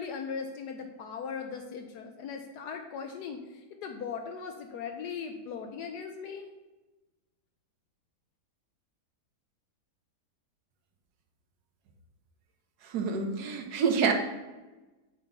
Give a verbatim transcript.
underestimate the power of the citrus, and I start questioning if the bottle was secretly plotting against me. Yeah.